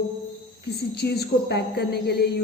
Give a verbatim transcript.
किसी चीज़ को पैक करने के लिए